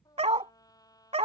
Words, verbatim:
(no speech)